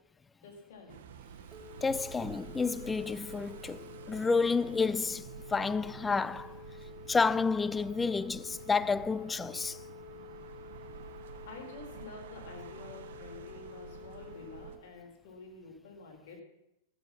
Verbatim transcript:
Tuscany is beautiful too. Rolling hills, vineyard, charming little villages. That a good choice. I just love the idea of renting a small villa and exploring local market.